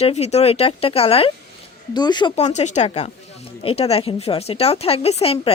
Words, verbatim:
হোয়াইটটার ভিতর এটা একটা কালার, দুশো পঞ্চাশ টাকা। এটা দেখেন শর্টস, এটাও থাকবে সেম প্রাইস।